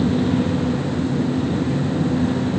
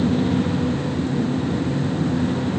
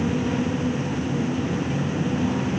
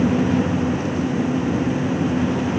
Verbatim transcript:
(no speech)